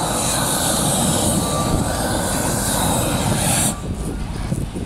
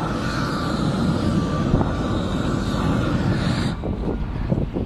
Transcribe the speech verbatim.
(no speech)